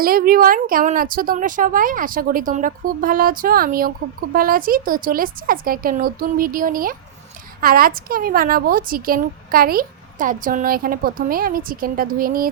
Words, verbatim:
Hello everyone, কেমন আছো তোমরা সবাই? আশা করি তোমরা খুব ভালো আছো, আমিও খুব খুব ভালো আছি। তো চলে এসেছি আজকে একটা নতুন ভিডিও নিয়ে। আর আজকে আমি বানাবো চিকেন কারি। তার জন্য এখানে প্রথমে আমি চিকেনটা ধুয়ে নিয়ে